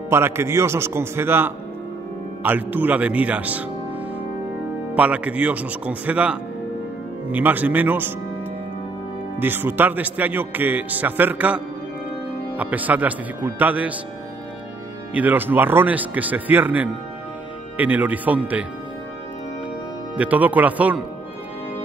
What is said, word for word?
para que Dios nos conceda altura de miras, para que Dios nos conceda, ni más ni menos, disfrutar de este año que se acerca, a pesar de las dificultades y de los nubarrones que se ciernen en el horizonte. De todo corazón